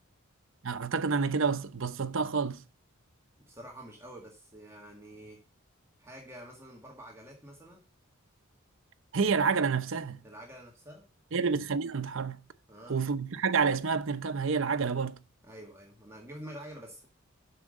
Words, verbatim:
اعتقد انا كده بس- بسطتها خالص. بصراحة مش قوي، بس يعني حاجة مثلا بأربع عجلات مثلا. هي العجله نفسها العجلة نفسها. هي اللي بتخلينا نتحرك. اه. وفي في حاجه على اسمها بنركبها، هي العجله برضه. ايوه ايوه، انا جبت دماغي العجلة بس.